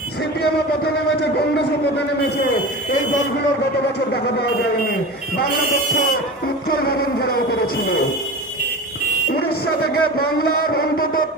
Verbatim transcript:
সিপিএমও পথে নেমেছে, কংগ্রেসও পথে নেমেছে। এই দলগুলোর গত বছর দেখা পাওয়া যায়নি। বাংলা পক্ষ উৎকল ভবন ঘেরাও করেছিল। উড়িষ্যা থেকে বাংলার অন্তত